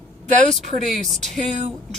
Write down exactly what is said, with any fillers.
those produce two